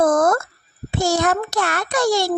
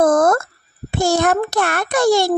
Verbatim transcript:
तो फिर हम क्या करेंगे?